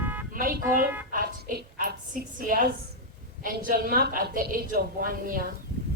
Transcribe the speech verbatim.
Michael at, at six years, and John Mark at the age of one year.